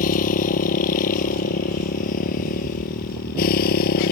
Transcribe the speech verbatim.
(no speech)